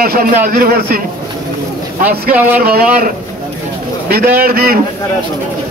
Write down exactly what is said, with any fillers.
সামনে হাজির করছি। আজকে আমার বাবার বিদায়ের দিন।